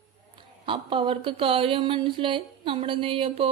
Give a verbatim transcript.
അപ്പൊ അവർക്ക് കാര്യം മനസ്സിലായി. നമ്മുടെ നെയ്യപ്പോ